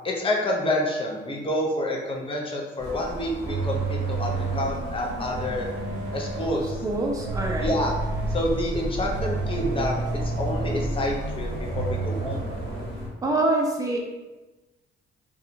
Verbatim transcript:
It's our convention. We go for a convention for one week. We compete to other count uh, other uh, schools. Schools? Alright. Yeah. So the Enchanted Kingdom, it's only a side trip before we go home. Oh, I see.